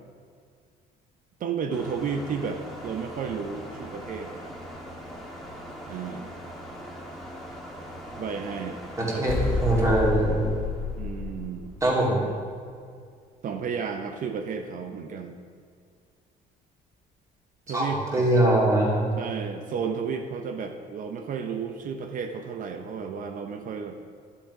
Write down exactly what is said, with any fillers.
ต้องไปดูทวีปที่แบบเราไม่ค่อยรู้ทุกประเทศใบให้ประเทศโอมานอืมครับผมสองพยางค์ครับชื่อประเทศเขาเหมือนกันทวีปพยางค์ใช่โซนทวีปเขาจะแบบเราไม่ค่อยรู้ชื่อประเทศเขาเท่าไหร่เพราะแบบว่าเราไม่ค่อย